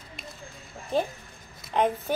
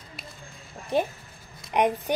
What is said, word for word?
Okay, and